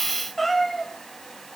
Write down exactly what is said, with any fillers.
(no speech)